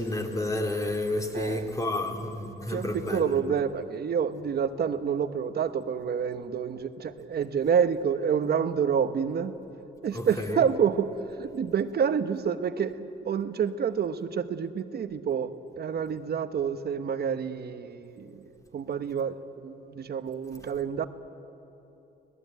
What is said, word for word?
vedere questi qua. C'è un piccolo problema che io in realtà non l'ho prenotato per un evento, cioè è generico, è un round robin e okay. Speriamo di beccare giusto perché ho cercato su ChatGPT, tipo e analizzato se magari compariva diciamo un calendario